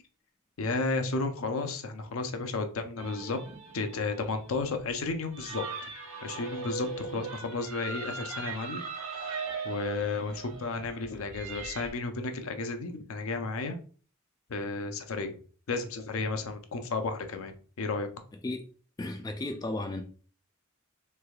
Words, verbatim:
يا يا سولهم خلاص، احنا خلاص يا باشا قدامنا بالظبط ت- تمنتاشر عشرين يوم بالظبط. عشرين يوم بالظبط خلاص نخلص بقى ايه اخر سنه يا معلم. و- ونشوف بقى هنعمل ايه في الاجازه. بس انا بيني وبينك الاجازه دي انا جاي معايا آه، سفريه. لازم سفريه مثلا تكون فيها بحر كمان، ايه رايك؟ اكيد. اكيد طبعا.